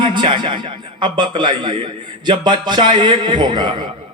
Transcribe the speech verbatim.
चाहिए। अब बतलाइए, जब बच्चा एक होगा